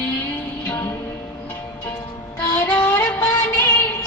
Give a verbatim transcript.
তারার পানে